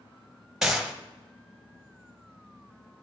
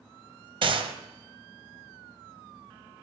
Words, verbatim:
(no speech)